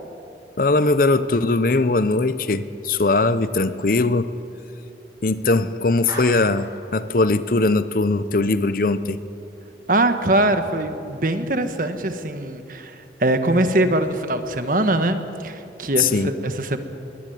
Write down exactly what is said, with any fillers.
Fala, meu garoto, tudo bem? Boa noite. Suave, tranquilo. Então, como foi a, a tua leitura no, tu- no teu livro de ontem? Ah, claro, foi bem interessante, assim. É, comecei agora no final de semana, né? Que essa, se- essa Sim. semana.